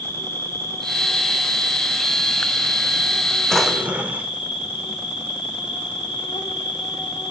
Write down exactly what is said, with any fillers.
(no speech)